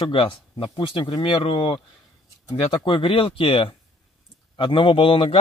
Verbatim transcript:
газ. Допустим, к примеру, для такой грелки одного баллона газа